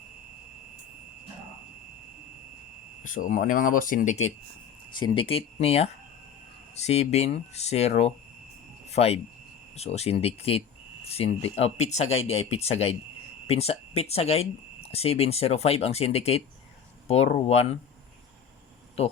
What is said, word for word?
So mo ni mga boss syndicate. Syndicate niya seven zero five. So syndicate syndicate oh, pizza guide ay pizza guide. Pizza pizza guide seven zero five ang syndicate four one two.